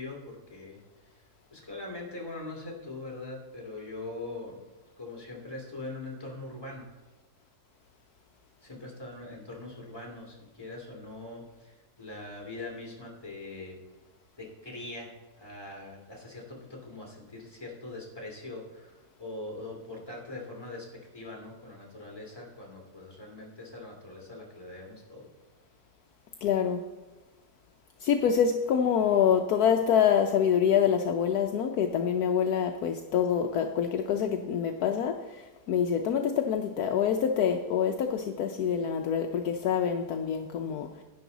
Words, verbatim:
porque pues claramente, bueno, no sé tú, ¿verdad? Pero yo, como siempre, estuve en un entorno urbano. Siempre he estado en entornos urbanos, quieras o no, la vida misma te, te cría a, hasta cierto punto como a sentir cierto desprecio o, o portarte de forma despectiva, ¿no? Con la naturaleza, cuando pues realmente es a la naturaleza a la que le debemos todo. Claro. Sí, pues es como toda esta sabiduría de las abuelas, ¿no? Que también mi abuela, pues todo, cualquier cosa que me pasa, me dice, tómate esta plantita, o este té, o esta cosita así de la naturaleza, porque saben también como